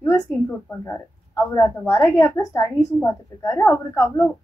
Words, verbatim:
யூஎஸ்க்கு improve பண்ணுறாரு. அவர் அந்த வர கேப்பில் ஸ்டடீஸும் பார்த்துட்டு இருக்காரு. அவருக்கு அவ்வளோ